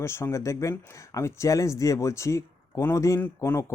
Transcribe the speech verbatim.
সঙ্গে দেখবেন। আমি চ্যালেঞ্জ দিয়ে বলছি, কোনো দিন কোনো